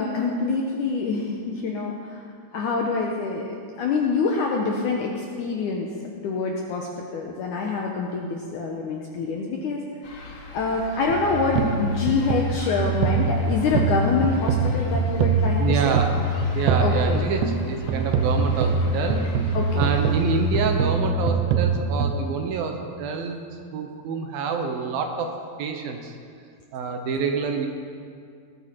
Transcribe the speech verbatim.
completely, you know, how do I say it? I mean, you have a different experience towards hospitals, and I have a complete dis, uh, you know, experience because uh, I don't know what G H uh, meant. Is it a government hospital that you were trying to say? Yeah, yeah, yeah. Okay, G H is kind of government hospital, okay, and in India, government hospitals are the only hospitals who, whom have a lot of patients. Uh, they regularly